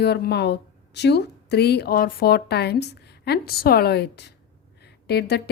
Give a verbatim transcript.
your mouth. Chew three or four times and swallow it. Take the